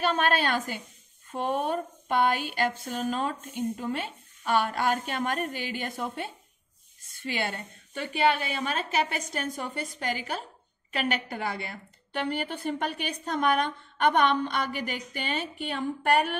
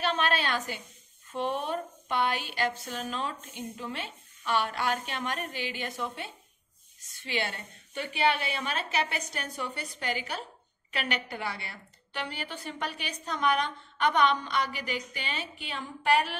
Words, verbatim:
हमारा यहाँ से four pi epsilon not into में आर, आर के हमारे रेडियस ऑफ ए स्फीयर है। तो क्या आ गया हमारा capacitance of A spherical conductor आ गया। तो हम ये तो सिंपल केस था हमारा। अब हम आगे देखते हैं कि हम पैरेलल